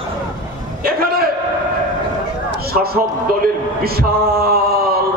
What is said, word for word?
এখানে শাসক দলের বিশাল